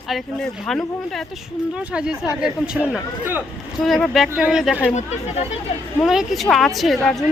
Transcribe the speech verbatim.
আর এখানে ভানু ভবনটা এত সুন্দর সাজিয়েছে, আগে এরকম ছিল না। তো একবার ব্যাক ক্যামেরায় দেখাই, মনে হয় কিছু আছে তার জন্য